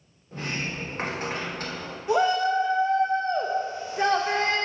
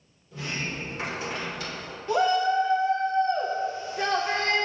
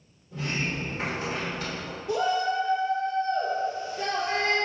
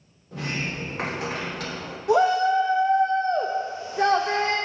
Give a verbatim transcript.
Woo! Delphine!